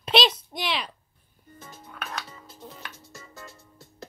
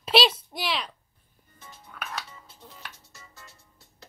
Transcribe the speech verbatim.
Peace now.